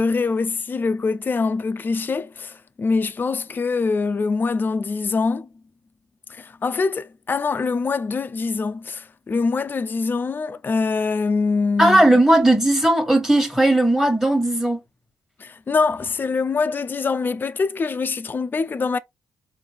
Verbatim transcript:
J'aurais aussi le côté un peu cliché, mais je pense que euh, le moi dans dix ans. En fait, ah non, le moi de dix ans. Le moi de dix ans. euh, Ah, le mois de dix ans, ok, je croyais le mois dans dix ans. Non, c'est le moi de dix ans, mais peut-être que je me suis trompée que dans ma